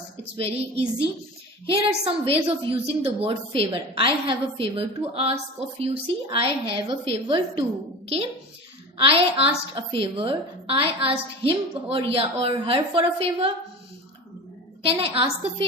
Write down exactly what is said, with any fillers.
It's very easy. Here are some ways of using the word favor. I have a favor to ask of you. See, I have a favor too. Okay. I asked a favor. I asked him or yeah or her for a favor. Can I ask a favor?